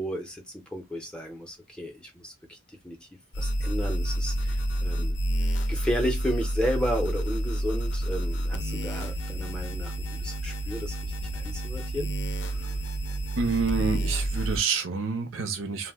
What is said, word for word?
ist jetzt ein Punkt, wo ich sagen muss, okay, ich muss wirklich definitiv was ändern. Es ist ähm, gefährlich für mich selber oder ungesund. Ähm, hast du da deiner Meinung nach ein gutes Gespür, das richtig einzusortieren? Mm, Ich würde schon persönlich